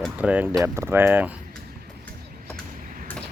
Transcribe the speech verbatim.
แดดแรงแดดแรง